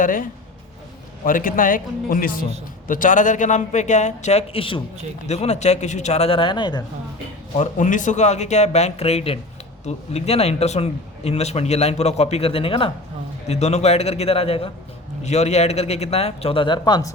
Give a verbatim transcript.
है और कितना है उन्नीस सौ, तो चार हज़ार के नाम पे क्या है चेक इशू, देखो ना चेक इशू चार हज़ार आया ना इधर, और उन्नीस सौ का आगे क्या है बैंक क्रेडिटेड, तो लिख दिया ना इंटरेस्ट ऑन इन्वेस्टमेंट, ये लाइन पूरा कॉपी कर देने का ना, तो ये दोनों को ऐड करके इधर आ जाएगा, ये और ये ऐड करके कितना है चौदह हज़ार पाँच सौ।